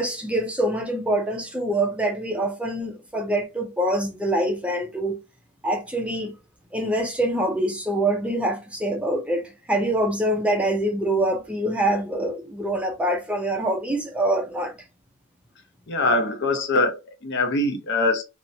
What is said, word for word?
just give so much importance to work that we often forget to pause the life and to actually invest in hobbies. So, what do you have to say about it? Have you observed that as you grow up, you have uh, grown apart from your hobbies or not? Yeah, because uh, in every uh,